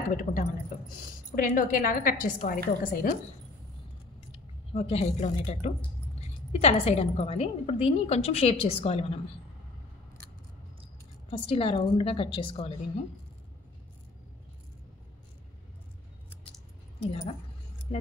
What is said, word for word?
పెట్టుకుంటాం అన్నట్టు. ఇప్పుడు రెండు ఒకేలాగా కట్ చేసుకోవాలి. ఇది ఒక సైడు ఓకే హైట్లో ఉండేటట్టు, ఇది తల సైడ్ అనుకోవాలి. ఇప్పుడు దీన్ని కొంచెం షేప్ చేసుకోవాలి మనం. ఫస్ట్ ఇలా రౌండ్గా కట్ చేసుకోవాలి దీన్ని ఇలాగా.